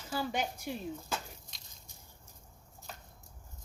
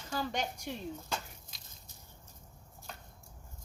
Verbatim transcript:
come back to you.